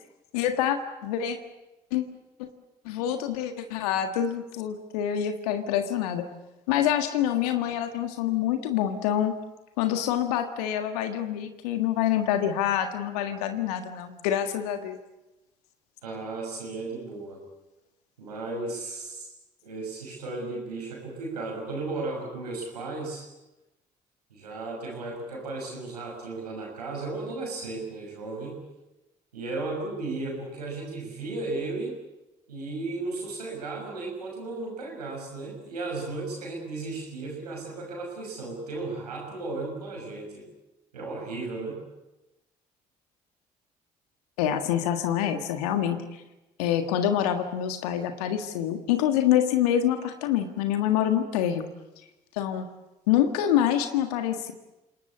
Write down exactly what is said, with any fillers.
ia estar vendo vulto de rato, porque eu ia ficar impressionada. Mas eu acho que não, minha mãe ela tem um sono muito bom, então quando o sono bater, ela vai dormir que não vai lembrar de rato, não vai lembrar de nada, não. Graças a Deus. Ah, sim, é de boa. Mas essa história de bicho é complicada. Quando eu morava com meus pais, já teve uma época que apareciam uns ratinhos lá na casa, eu adolescente, né, jovem, e era uma agonia, porque a gente via ele e não sossegava, né, enquanto não, não pegasse, né? E as noites que a gente desistia, ficava sempre aquela aflição, tem um rato morando com a gente. É horrível, né? É, a sensação é essa, realmente. É, quando eu morava com meus pais, apareceu, inclusive nesse mesmo apartamento, né? Minha mãe mora no térreo. Então, nunca mais tinha aparecido.